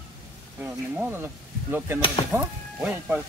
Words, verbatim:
Pero ni modo, lo, lo que nos dejó, oye, para